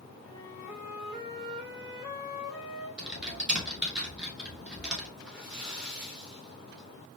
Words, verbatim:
(no speech)